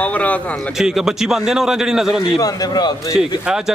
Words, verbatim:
ठीक है, बच्ची पांदे ना और जेह्ड़ी नजर होंदी है, ठीक है।